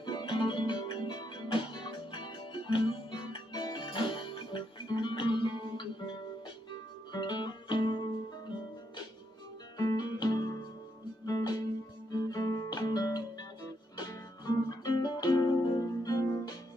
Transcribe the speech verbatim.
(no speech)